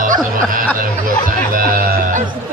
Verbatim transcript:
Subhanahu wa ta'ala.